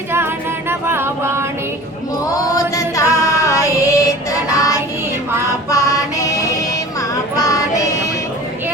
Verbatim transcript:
जानणवाणे मोदता येत नाही मापाने मापाने